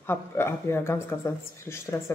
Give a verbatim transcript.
Habe hab ja ganz, ganz, ganz viel Stress